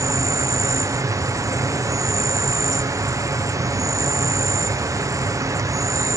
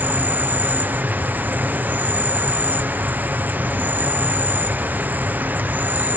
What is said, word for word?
(no speech)